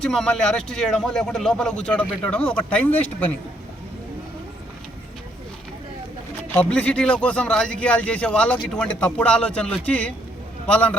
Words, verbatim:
మమ్మల్ని అరెస్ట్ చేయడమో లేకుంటే లోపల కూర్చోవడం పెట్టడమో ఒక టైం వేస్ట్ పని. పబ్లిసిటీల కోసం రాజకీయాలు చేసే వాళ్ళకి ఇటువంటి తప్పుడు ఆలోచనలు వచ్చి వాళ్ళని